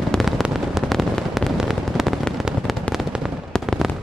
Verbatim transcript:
(no speech)